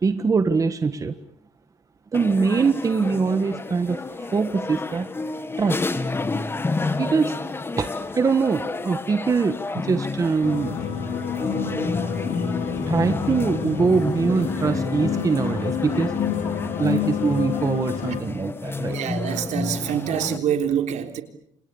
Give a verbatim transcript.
speak about relationship, the main thing we always kind of focus is that trust. Because I don't know, uh, people just um, try to go beyond trust easily nowadays because life is moving forward, something like that, right? Yeah, that's that's a fantastic way to look at it.